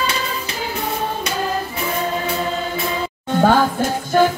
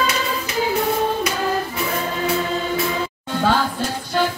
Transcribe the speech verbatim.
Basset